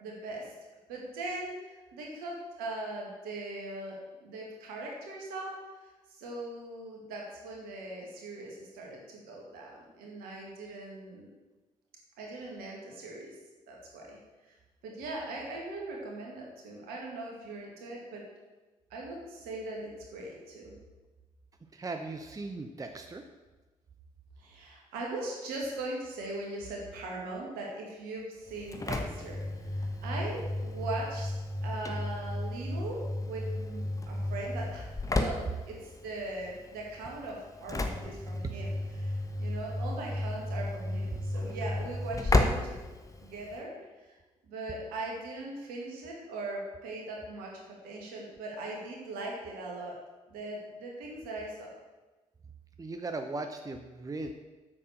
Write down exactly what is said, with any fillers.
the best. But then they cut uh, the the characters off, so that's when the series started to go down, and I didn't I didn't end the series. That's why. But yeah, I, I really recommend that too. I don't know if you're into it, but I would say that it's great too. Have you seen Dexter? I was just going to say when you said Paramount that if you've seen Dexter, I watched a little with a friend that well, it's the the account of art is from him. You know, all my accounts are from him. So yeah, we watched it together. But I didn't finish it or pay that much of attention. But I did like it a lot. The the things that I saw. You gotta watch the abridged